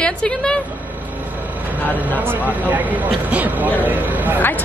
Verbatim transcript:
Dancing in there? Not in that spot. Oh. I